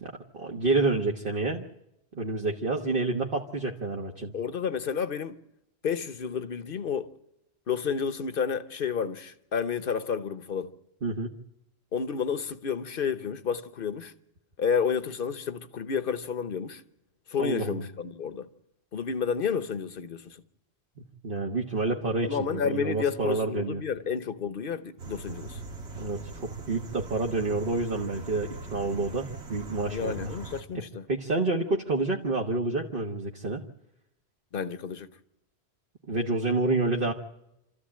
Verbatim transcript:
Ya, o geri dönecek seneye. Önümüzdeki yaz yine elinde patlayacak Fenerbahçe'nin. Orada da mesela benim beş yüz yıldır bildiğim o Los Angeles'ın bir tane şey varmış. Ermeni taraftar grubu falan. Hı hı. Onu durmadan ıslıklıyormuş, şey yapıyormuş, baskı kuruyormuş. Eğer oynatırsanız işte bu kulübü yakarız falan diyormuş. Sorun Allah yaşıyormuş Allah. şu anda orada. Bunu bilmeden niye Los Angeles'a gidiyorsun sen? Yani büyük ihtimalle para için. Tamamen Ermeni İnanılmaz paralar diasporasının olduğu dönüyor. bir yer. En çok olduğu yer Los Angeles. Evet, çok büyük de para dönüyordu. O yüzden belki de ikna oldu o da. Büyük maaş Yani verdiler. saçma E, işte. peki sence Ali Koç kalacak mı? Aday olacak mı önümüzdeki sene? Bence kalacak. Ve Jose Mourinho öyle de